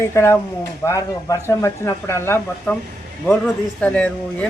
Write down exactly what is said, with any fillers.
ఇక్కడ వర్షం వచ్చినప్పుడల్లా మొత్తం బోర్లు తీస్తలేరు.